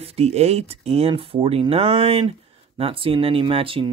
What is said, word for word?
fifty-eight and forty-nine. Not seeing any matching